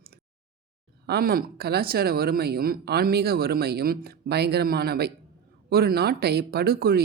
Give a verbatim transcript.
ஆமாம், கலாச்சார வறுமையும் ஆன்மீக வறுமையும் பயங்கரமானவை. ஒரு நாட்டை படுகொழி